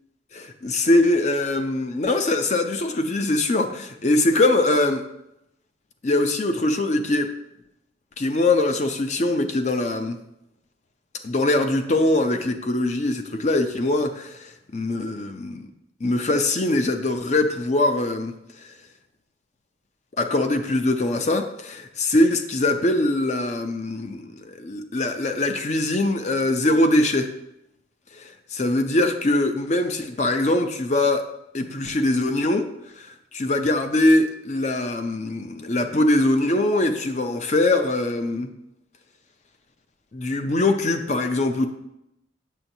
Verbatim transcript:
C'est euh, non, ça, ça a du sens ce que tu dis, c'est sûr. Et c'est comme euh, il y a aussi autre chose et qui est qui est moins dans la science-fiction, mais qui est dans la dans l'air du temps avec l'écologie et ces trucs-là, et qui moi me me fascine et j'adorerais pouvoir euh, accorder plus de temps à ça. C'est ce qu'ils appellent la la, la- la cuisine euh, zéro déchet. Ça veut dire que même si, par exemple, tu vas éplucher des oignons, tu vas garder la, la peau des oignons et tu vas en faire euh, du bouillon cube, par exemple.